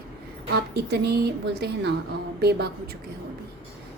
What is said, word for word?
आप इतने बोलते हैं ना बेबाक हो चुके हो अभी,